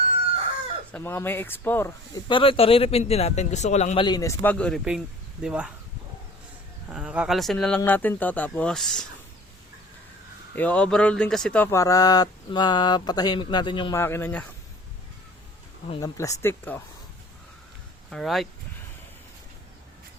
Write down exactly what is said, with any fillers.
Sa mga may explore. Pero ito, re-repaint din natin. Gusto ko lang malinis bago i-repaint. Diba? Uh, kakalasin lang, lang natin to. Tapos, i-overall din kasi to para mapatahimik natin yung makina nya. Hanggang plastic. Oh. Alright.